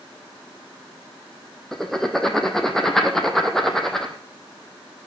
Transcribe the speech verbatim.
(no speech)